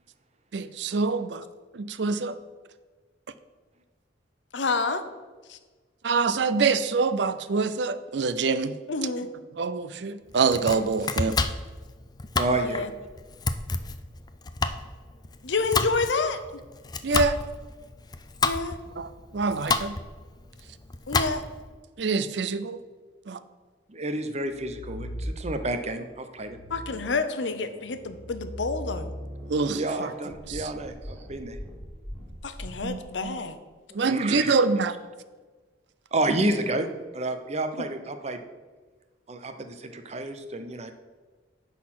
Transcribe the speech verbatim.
insomma, insomma, ها I said bit so bad with it. The gym. Goal shoot. Oh, the goal ball, yeah. Oh, yeah. Do you enjoy that? Yeah. Yeah. I like it. Yeah. It is physical. But it is very physical. It's, it's not a bad game. I've played it. It fucking hurts when you get hit the, with the ball, though. Ugh, yeah, I've done. Yeah, I know. I've been there. It fucking hurts bad. When did you go now? Oh, years ago. But uh, yeah, I played. I played on, up at the Central Coast, and you know.